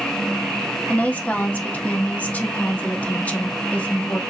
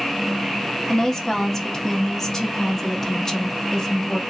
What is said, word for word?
A nice balance between these two kinds of attention is important.